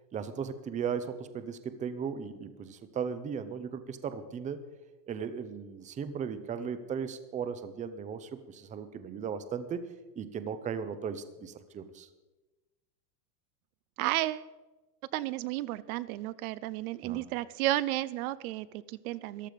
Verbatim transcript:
las otras actividades, otros pendientes que tengo y, y, pues disfrutar del día, ¿no? Yo creo que esta rutina, el, el siempre dedicarle tres horas al día al negocio, pues es algo que me ayuda bastante y que no caigo en otras distracciones. Ah, eso también es muy importante, no caer también en, en Claro. distracciones, ¿no? Que te quiten también